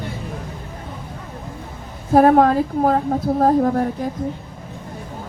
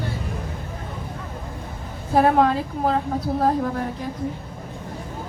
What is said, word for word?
Assalamu alaikum wa rahmatullahi wa barakatuh.